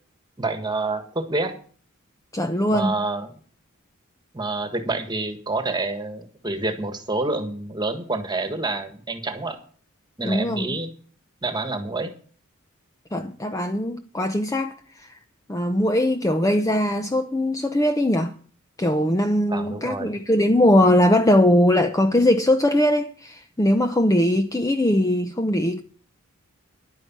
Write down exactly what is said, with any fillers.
Bệnh ờ, sốt rét Chuẩn luôn. mà mà dịch bệnh thì có thể hủy diệt một số lượng lớn quần thể rất là nhanh chóng ạ, nên là Đúng em rồi. nghĩ đáp án là muỗi. Chuẩn, đáp án quá chính xác. Ờ, muỗi kiểu gây ra sốt sốt huyết đi nhở, kiểu năm Vâng đúng các rồi. cứ đến mùa là bắt đầu lại có cái dịch sốt xuất huyết ấy, nếu mà không để ý kỹ thì không để ý